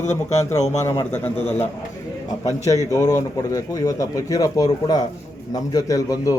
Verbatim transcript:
ಮುಖಾಂತರ ಅವಮಾನ ಮಾಡ್ತಕ್ಕಂಥದ್ದಲ್ಲ. ಆ ಪಂಚೆಗೆ ಗೌರವವನ್ನು ಕೊಡಬೇಕು. ಇವತ್ತು ಫಕೀರಪ್ಪ ಅವರು ಕೂಡ ನಮ್ಮ ಜೊತೆಯಲ್ಲಿ ಬಂದು